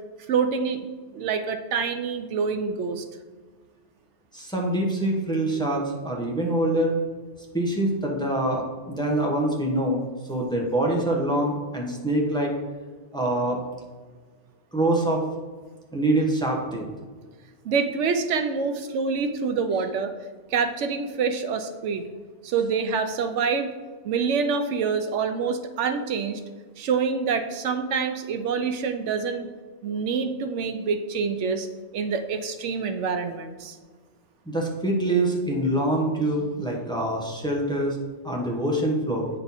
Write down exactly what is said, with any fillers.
floating like a tiny glowing ghost. Some deep sea frill sharks are even older species that the, than the ones we know, so their bodies are long and snake like uh, rows of needle sharp teeth. They twist and move slowly through the water, capturing fish or squid. So they have survived millions of years almost unchanged, showing that sometimes evolution doesn't need to make big changes in the extreme environments. The squid lives in long tube like uh, shelters on the ocean floor.